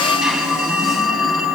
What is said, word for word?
(no speech)